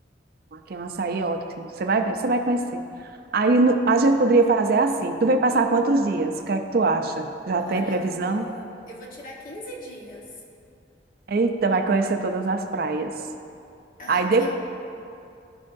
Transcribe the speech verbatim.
Aqui é um açaí ótimo. Você vai ver, você vai conhecer. Aí no- a gente poderia fazer assim. Tu vai passar quantos dias? O que é que tu acha? Já tem previsão? Eu vou tirar quinze dias. Eita, vai conhecer todas as praias. Aí Ah, tá. depois